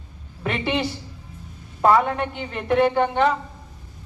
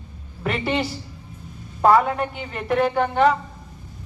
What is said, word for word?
British పాలనకి వ్యతిరేకంగా